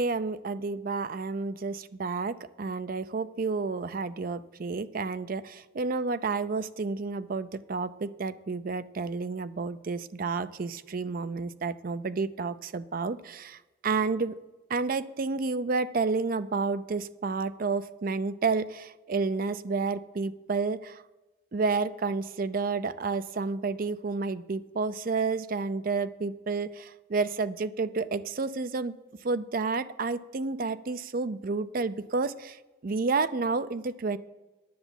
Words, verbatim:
Hey, I'm Adiba. I'm just back, and I hope you had your break. And uh, you know what? I was thinking about the topic that we were telling about this dark history moments that nobody talks about, and and I think you were telling about this part of mental illness where people were considered as somebody who might be possessed, and uh, people were subjected to exorcism for that. I think that is so brutal because we are now in the